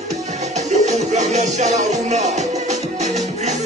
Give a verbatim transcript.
Le couple à mon chat la rouna.